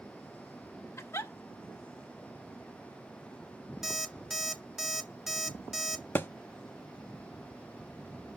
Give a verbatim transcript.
(no speech)